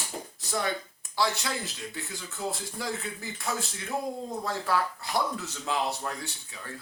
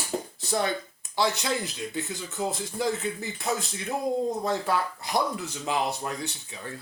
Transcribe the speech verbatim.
So I changed it because, of course, it's no good me posting it all the way back hundreds of miles away this is going.